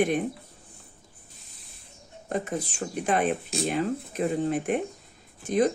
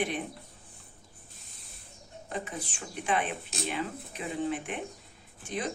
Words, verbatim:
Verin. Bakın şu bir daha yapayım. Görünmedi. Diyor